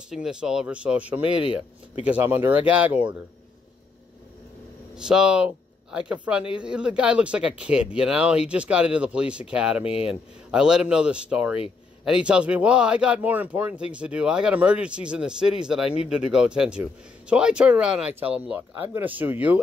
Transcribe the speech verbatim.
posting this all over social media because I'm under a gag order. So I confront, the guy looks like a kid, you know, he just got into the police academy, and I let him know the story. And he tells me, well, I got more important things to do. I got emergencies in the cities that I needed to go attend to. So I turn around and I tell him, look, I'm going to sue you.